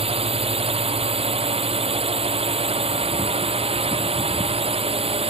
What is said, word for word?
(no speech)